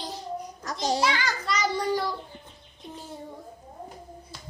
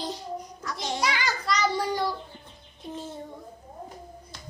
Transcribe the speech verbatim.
Oke. Kita akan menunggu